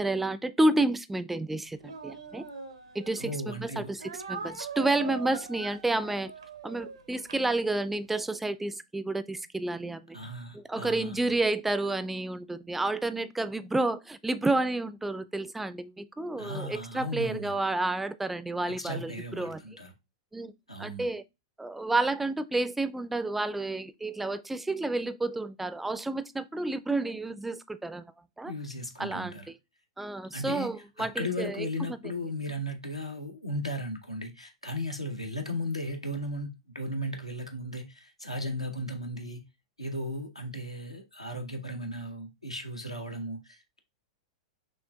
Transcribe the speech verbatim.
ఎలా అంటే two teams maintain చేసేదండి ఆమె. ఇటు సిక్స్ మెంబర్స్, అటు సిక్స్ మెంబర్స్. ట్వెల్వ్ మెంబర్స్‌ని అంటే ఆమె ఆమె తీసుకెళ్ళాలి గదండీ! ఇంటర్ సొసైటీస్‌కి గూడా తీసుకెళ్ళాలి ఆమె. ఒకరు ఆ! ఇంజ్యూరీ అయితారు అని ఉంటుంది. ఆల్టర్‌నేట్‌గా విబ్రో, లిబ్రో అని ఉంటుర్రు తెలుసా అండి మీకు? ఆ! ఎక్స్‌ట్రా ప్లేయర్‌గా వా అవునవును. ఆడతారండి ఎక్స్‌ట్రా వాలీబాల్‌లో ప్లేయర్‌గా లిబ్రో అని. వాడుతుంటారు. హ్మ్. అవును. అంటే ఆహ్, వాళ్ళకంటూ ప్లేస్ ఏమి ఉండదు. వాళ్ళు ఇ ఇట్లా వచ్చేసి ఇట్లా వెళ్ళిపోతూ ఉంటారు. అవసరం వచ్చినప్పుడు లిబ్రోని యూజ్ చేసుకుంటారనమాట. యూజ్ చేసుకుంటూ అలా ఉంటారు. అండి. ఆ! సో, అంటే మా అక్కడి టీచర్ వరకు ఎక్కువ మంది వెళ్ళినప్పుడు ఏం చేశారు మీరన్నట్టుగా ఉంటారనుకోండి. కానీ అసలు వెళ్ళకముందే టోర్నమెంట్ టోర్నమెంట్‌కి వెళ్ళకముందే సహజంగా కొంతమంది ఏదో అంటే ఆరోగ్యపరమైన ఇష్యూస్ రావడము